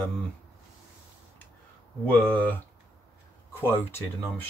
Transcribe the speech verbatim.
um, were quoted, and I'm